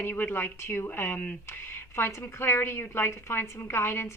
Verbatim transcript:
and you would like to um, find some clarity, you'd like to find some guidance,